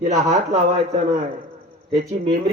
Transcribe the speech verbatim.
तिला हात लावायचा नाही, त्याची मेमरी